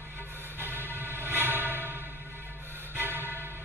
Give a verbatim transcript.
(no speech)